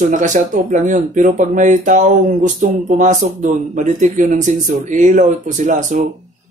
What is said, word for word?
So, naka-shut off lang yun. Pero pag may taong gustong pumasok doon, madetect yun ng sensor, iilaw po sila. So,